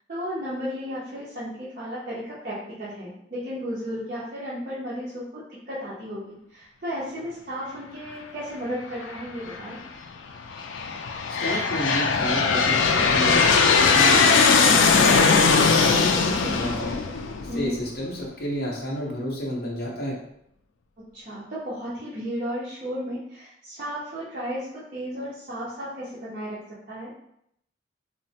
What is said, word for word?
तो नंबरली या फिर संकेत वाला तरीका प्रैक्टिकल है, लेकिन बुजुर्ग या फिर अनपढ़ मरीजों को दिक्कत आती होगी। तो ऐसे में स्टाफ उनके कैसे मदद करता है, ये बताएं। स्टाफ उन्हें खाना खाते समय मदद करने के लिए छोटे छोटे संकेत सुझाते हैं। इससे ये सिस्टम सबके लिए आसान और भरोसेमंद बन जाता है। अच्छा, तो बहुत ही भीड़ और शोर में स्टाफ ट्रायल्स को तेज और साफ-साफ कैसे बनाए रख सकता है?